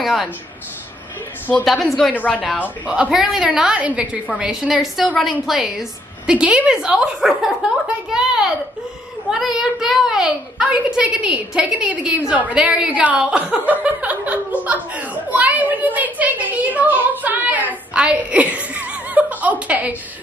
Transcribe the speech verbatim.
on? Well, Devin's going to run now. Well, apparently they're not in victory formation. They're still running plays. The game is over. Oh my god. What are you doing? Oh, you can take a knee. Take a knee, the game's over. There you go. Why did they take a knee the whole time? I... Okay.